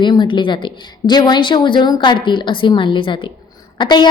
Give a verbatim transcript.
म्हटले जाते, जे वंश उजळून काढतील असे मानले जाते. आता या